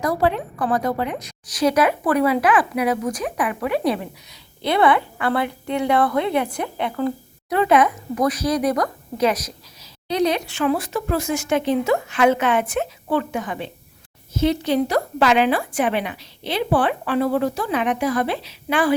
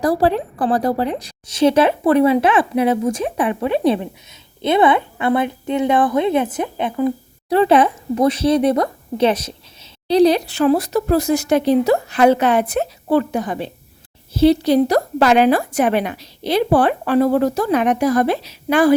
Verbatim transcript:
বাড়তেও পারেন কমাতেও পারেন, সেটার পরিমাণটা আপনারা বুঝে তারপরে নেবেন। এবার আমার তেল দেওয়া হয়ে গেছে, এখন পাত্রটা বসিয়ে দেব গ্যাসে। তেলের সমস্ত প্রসেসটা কিন্তু হালকা আছে করতে হবে, হিট কিন্তু বাড়ানো যাবে না। এরপর অনবরত নাড়াতে হবে, না হলে